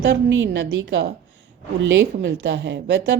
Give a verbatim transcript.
वैतरणी नदी का उल्लेख मिलता है। वैतरणी